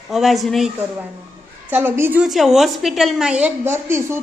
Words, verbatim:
અવાજ નહીં કરવાનો. ચાલો બીજું છે, હોસ્પિટલમાં એક દર્દી